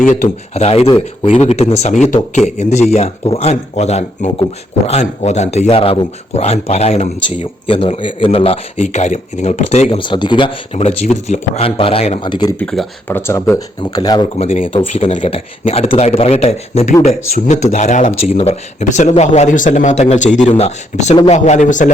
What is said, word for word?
സമയത്തും അതായത് ഒഴിവ് കിട്ടുന്ന സമയത്തൊക്കെ എന്ത് ചെയ്യുക? ഖുർആൻ ഓതാൻ നോക്കും, ഖുർആൻ ഓതാൻ തയ്യാറാവും, ഖുർആൻ പാരായണം ചെയ്യും എന്ന് എന്നുള്ള ഈ കാര്യം നിങ്ങൾ പ്രത്യേകം ശ്രദ്ധിക്കുക. നമ്മുടെ ജീവിതത്തിൽ ഖുർആൻ പാരായണം അധികരിപ്പിക്കുക. പടച്ച റബ്ബ് നമുക്കെല്ലാവർക്കും അതിനെ തൗഫീഖ് നൽകട്ടെ. ഇനി അടുത്തതായിട്ട് പറയട്ടെ, നബിയുടെ സുന്നത്ത് ധാരാളം ചെയ്യുന്നവർ. നബി സല്ലല്ലാഹു അലൈഹി വസല്ലമ തങ്ങൾ ചെയ്തിരുന്ന നബി സല്ലല്ലാഹു അലൈഹി വസല്ലം